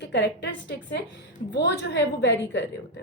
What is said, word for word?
के कैरेक्टरिस्टिक्स हैं वो जो है वो वेरी कर रहे होते हैं।